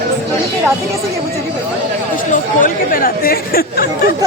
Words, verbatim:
रात कैसे ये मुझे नहीं पता, कुछ लोग खोल के पहनाते हैं।